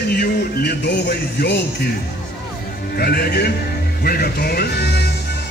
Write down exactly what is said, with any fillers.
ледовой елки. Коллеги, вы готовы?